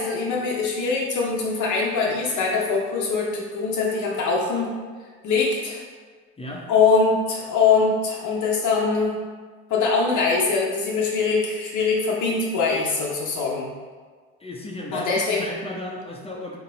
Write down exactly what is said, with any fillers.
Also immer wieder schwierig zum, zum Vereinbaren ist, weil der Fokus halt grundsätzlich am Tauchen liegt. Ja. Und, und, und das dann bei der Anreise, das immer schwierig, schwierig verbindbar ist sozusagen. Ist sicher, und deswegen, man dann, als der